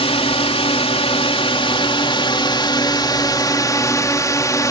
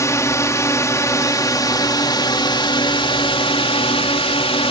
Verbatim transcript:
(no speech)